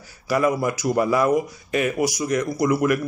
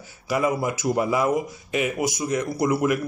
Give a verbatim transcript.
ngalawo mathuba lawo eh osuke uNkulunkulu